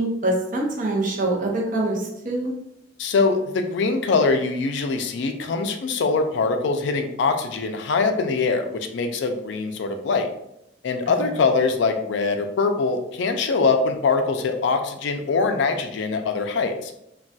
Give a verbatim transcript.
but sometimes show other colors too? So, the green color you usually see comes from solar particles hitting oxygen high up in the air, which makes a green sort of light. And other Uh, colors like red or purple can show up when particles hit oxygen or nitrogen at other heights.